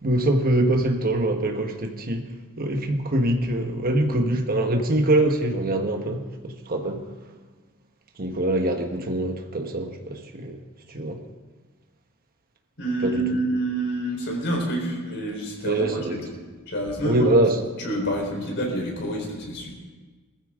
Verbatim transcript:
Euh, Ça me faisait passer le temps, je me rappelle quand j'étais petit. Dans les films comiques, euh, ouais, du Coluche, pas mal. Le petit Nicolas aussi, je regardais un peu, je sais pas si tu te rappelles. Petit Nicolas, la guerre des boutons, un truc comme ça, je sais pas si tu, si tu vois. Pas du tout. Hmm, ça me dit un truc, mais c'était Ouais, avant ma c'est. quête. J'ai- Sinon, Oui, euh, voilà. tu veux parler de films qui datent, il y a les choristes, c'est